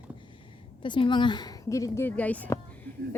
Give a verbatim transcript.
Tapos may mga gilid-gilid guys.